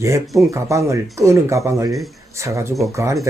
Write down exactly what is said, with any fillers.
예쁜 가방을, 끄는 가방을 사가지고 그 안에다